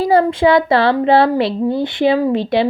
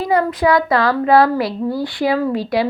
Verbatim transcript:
ಅಂಶ, ತಾಮ್ರ, magnesium, vitamin